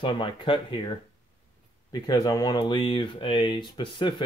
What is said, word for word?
on my cut here because I want to leave a specific